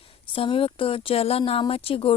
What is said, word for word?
स्वामी भक्त ज्याला नामाची गोड